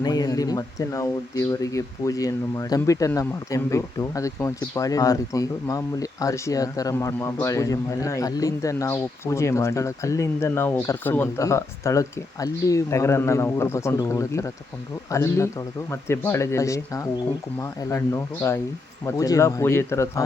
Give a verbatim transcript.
ಮನೆಯಲ್ಲಿ ಮತ್ತೆ ನಾವು ದೇವರಿಗೆ ಪೂಜೆಯನ್ನು ಮಾಡಿ ತಂಬಿಟ್ಟನ್ನ ಮಾಡ್ಕೊಂಡು ಅದಕ್ಕೆ ಒಂದು ಬಾಳೆ ಹಾರಿಕೊಂಡು ಮಾಮೂಲಿ ಆರತಿ ಆ ತರ ಮಾಡ್ಕೊಂಡು ಪೂಜೆ ಮಾಡಿ ಅಲ್ಲಿಂದ ನಾವು ಪೂಜೆ ಮಾಡಿ ಅಲ್ಲಿಂದ ನಾವು ಕರ್ಕೊಳ್ಳುವಂತಹ ಸ್ಥಳಕ್ಕೆ ಅಲ್ಲಿ ಟಗರನ್ನ ನಾವು ಕರ್ಕೊಂಡು ಹೋಗಿ ತಕೊಂಡು ಅಲ್ಲಿ ತೊಳೆದು ಮತ್ತೆ ಬಾಳೆದೆಲೆ ಕುಂಕುಮ ಎಲ್ಲ ಹಣ್ಣು ಕಾಯಿ ಮತ್ತೆ ಎಲ್ಲ ಪೂಜೆ ತರ